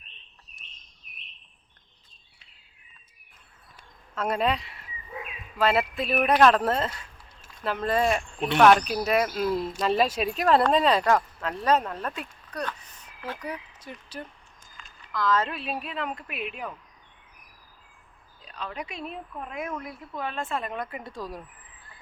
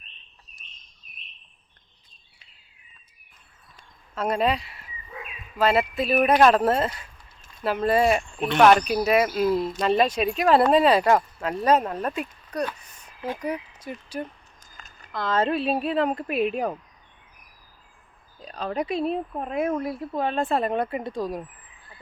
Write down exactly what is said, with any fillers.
അങ്ങനെ വനത്തിലൂടെ കടന്ന് നമ്മൾ ഈ പാർക്കിൻ്റെ നല്ല ശരിക്കും വനം തന്നെയാണ് കേട്ടോ. നല്ല നല്ല തിക്ക് നമുക്ക് ചുറ്റും ആരും ഇല്ലെങ്കിൽ നമുക്ക് പേടിയാവും. അവിടെയൊക്കെ ഇനി കുറേ ഉള്ളിലേക്ക് പോകാനുള്ള സ്ഥലങ്ങളൊക്കെ ഉണ്ട് തോന്നുന്നു.